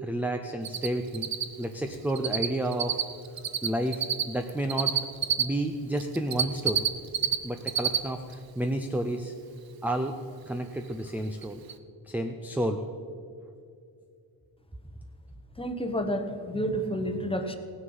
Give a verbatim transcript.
relax and stay with me. Let's explore the idea of life that may not be just in one story, but a collection of many stories, all connected to the same story, same soul. Thank you for that beautiful introduction.